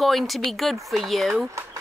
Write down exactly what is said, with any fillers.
going to be good for you.